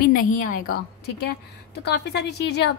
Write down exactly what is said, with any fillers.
भी नहीं आएगा, ठीक है। तो काफ़ी सारी चीज़ें